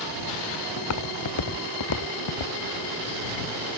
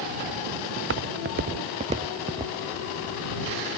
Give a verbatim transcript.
(no speech)